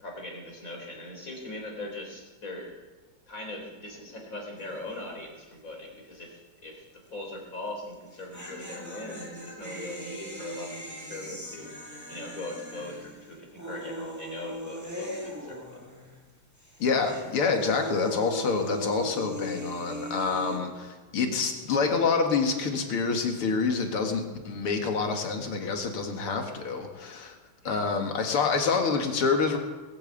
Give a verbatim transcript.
propagating this notion. And it seems to me that they're just, they're kind of disincentivizing their own audience from voting, because if, if the polls are false and conservatives are going to win, there's no real need for a lot of conservatives to, you know, go out to vote or to encourage everyone they know to vote for the conservative one. Yeah, yeah, exactly. That's also, that's also bang on. Um, it's like a lot of these conspiracy theories, it doesn't make a lot of sense, and I guess it doesn't have to. Um, I saw I saw that the conservatives